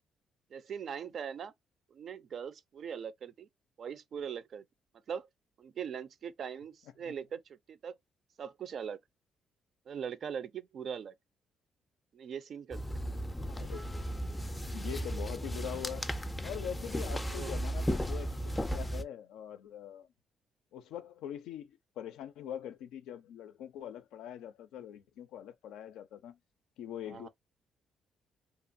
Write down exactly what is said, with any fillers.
जैसे नाइन्थ आया ना, उनने गर्ल्स पूरी अलग कर दी, बॉयज पूरी अलग कर दी, मतलब उनके लंच के टाइमिंग से लेकर छुट्टी तक सब कुछ अलग, मतलब लड़का लड़की पूरा अलग ने ये सीन कर दिया। ये तो बहुत ही बुरा हुआ। और वैसे भी आज तो जमाना तो जो है, और उस वक्त थोड़ी सी परेशानी हुआ करती थी जब लड़कों को अलग पढ़ाया जाता था, लड़कियों को अलग पढ़ाया जाता था, कि वो एक